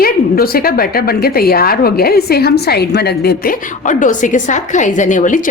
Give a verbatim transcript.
ये डोसे का बैटर बनके तैयार हो गया, इसे हम साइड में रख देते और डोसे के साथ खाई जाने वाली